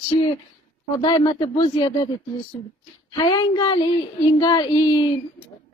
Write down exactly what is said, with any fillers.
chi odai mate buzia da de tisu hayanga li ingar i